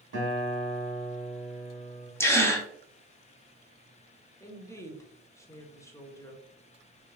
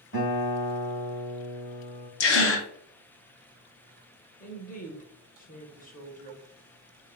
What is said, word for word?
Indeed, sneered the soldier.